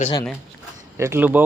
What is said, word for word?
છે ને એટલું બહુ